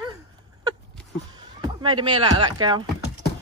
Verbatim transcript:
Made a meal out of that girl.